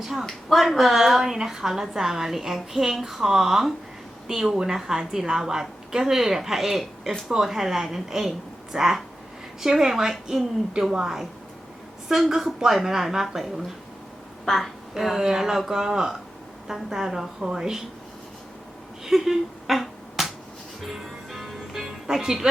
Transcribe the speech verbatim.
ช่องอ้วนเวิร์กวันนี้นะคะเราจะมารีแอคเพลงของติวนะคะจิราวัฒน์ก็คือพระเอก เอฟ โฟร์ Thailand นั่นเองจ้ะชื่อเพลงว่า In the Wild ซึ่งก็คือปล่อยมานานมากแล้วนะป่ะเออแล้วเราก็ตั้งตารอคอยแต่คิดว่า